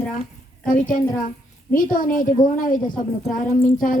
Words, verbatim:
కవిచంద్ర మీతోనే ఇది భువన విద్య సభను ప్రారంభించాలి.